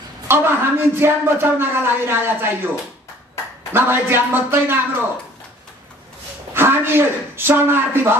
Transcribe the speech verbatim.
अब हामी ज्यान बचाउनका लागि राजा चाहियो, नभए ज्यान बच्दैन हाम्रो। हामी शरणार्थी